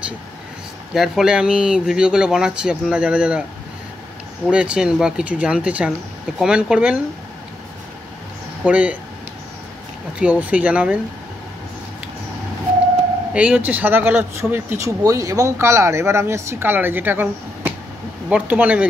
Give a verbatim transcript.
যার ফলে আমি ভিডিওগুলো বানাচ্ছি। আপনারা যারা যারা পড়েছেন বা কিছু জানতে চান তো কমেন্ট করবেন, করে অতি অবশ্যই জানাবেন। এই হচ্ছে সাদা কালো ছবির কিছু বই এবং কালার। এবার আমি আসছি কালারে, যেটা এখন বর্তমানে বেরিয়ে